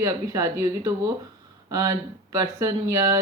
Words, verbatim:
आपकी शादी होगी तो वो पर्सन या